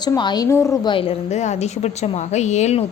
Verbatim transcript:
ஐநூறு ரூபாயிலிருந்து அதிகபட்சமாக ஏழ்நூற்றி